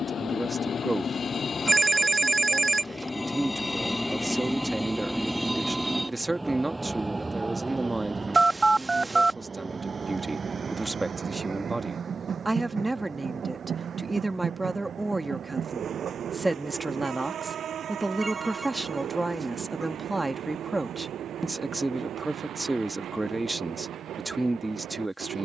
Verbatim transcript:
and arresting growth. Continue to grow while still retaining their early condition. It is certainly not true that there is in the mind of man any universal standard of beauty with respect to the human body. I have never named it to either my brother or your cousin, said Mister Lennox, with a little professional dryness of implied reproach. Exhibit a perfect series of gradations between these two extremes.